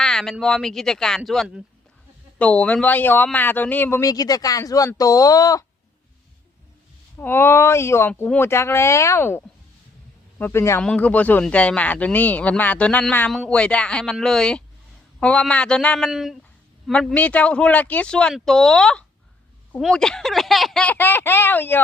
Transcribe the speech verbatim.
อ่ามันบ่มีกิจการส่วนโตมันบ่ยอมมาตัวนี้บ่มีกิจการส่วนโตโอ้ยยอมกูหูจักแล้วมันเป็นอย่างมึงคือบ่สนใจหมาตัวนี้มันมาตัวนั้นมามึงอวยด่าให้มันเลยเพราะว่าหมาตัวนั้นมันมันมีเจ้าธุรกิจส่วนโตกูหูจักแล้ว